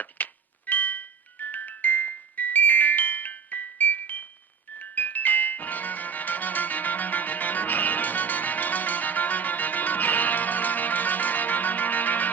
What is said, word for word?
(no speech)